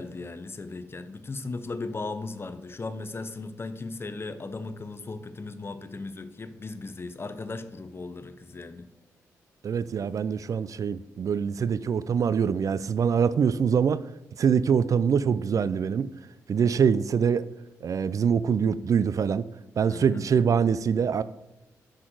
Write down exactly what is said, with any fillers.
ya lisedeyken. Bütün sınıfla bir bağımız vardı. Şu an mesela sınıftan kimseyle adam akıllı sohbetimiz, muhabbetimiz yok. Hep biz bizdeyiz. Arkadaş grubu olarakız yani. Evet ya ben de şu an şey böyle lisedeki ortamı arıyorum. Yani siz bana aratmıyorsunuz ama lisedeki ortamım da çok güzeldi benim. Bir de şey lisede e, bizim okul yurtluydu falan. Ben Hı sürekli hı. şey bahanesiyle